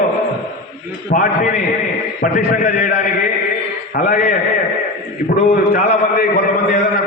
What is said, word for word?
పార్టీని పటిష్టంగా చేయడానికి, అలాగే ఇప్పుడు చాలా మంది కొంతమంది ఏదైనా